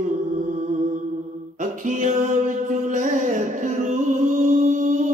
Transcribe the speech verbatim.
अखियां विच लै अथरू